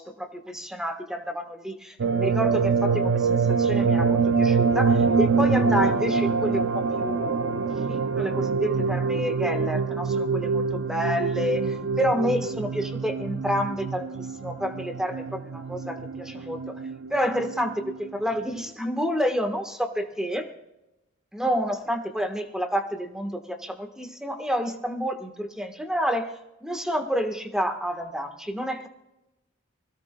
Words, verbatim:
proprio pensionati che andavano lì. Mi ricordo che infatti come sensazione mi era molto piaciuta, e poi andai invece in quelle un po' più, le cosiddette terme Geller, che no? Sono quelle molto belle, però a me sono piaciute entrambe tantissimo. Poi a me le terme è proprio una cosa che piace molto. Però è interessante perché parlavi di Istanbul, io non so perché, nonostante poi a me quella parte del mondo piaccia moltissimo, io a Istanbul, in Turchia in generale, non sono ancora riuscita ad andarci. Non è